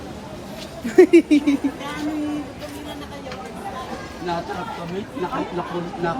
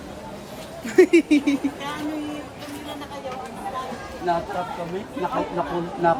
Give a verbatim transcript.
Nakatrap kami, nakulong na